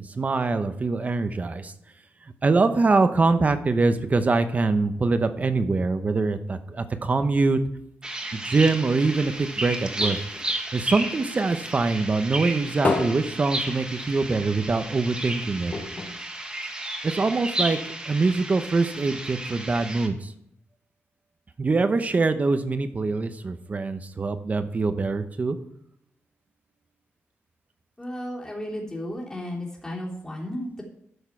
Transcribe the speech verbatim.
smile, or feel energized. I love how compact it is because I can pull it up anywhere, whether at the, at the commute, the gym, or even a quick break at work. There's something satisfying about knowing exactly which songs will make you feel better without overthinking it. It's almost like a musical first aid kit for bad moods. Do you ever share those mini playlists with friends to help them feel better too? Well, I really do, and it's kind of fun